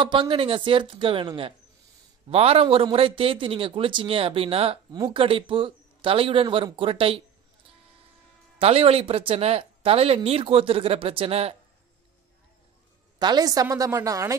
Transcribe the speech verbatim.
பங்கு நீங்கள் சேர்த்துக்க வேணுங்க. வாரம் ஒரு முறை தேய்த்து நீங்கள் குளிச்சிங்க அப்படின்னா மூக்கடைப்பு, தலையுடன் வரும் குரட்டை, தலைவலி பிரச்சனை, தலையில் நீர் கோர்த்து இருக்கிற பிரச்சனை, தலை சம்பந்தமான அனைத்து